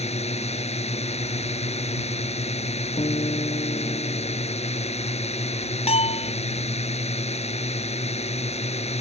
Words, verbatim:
(no speech)